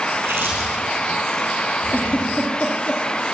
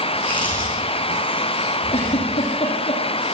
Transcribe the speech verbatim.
(no speech)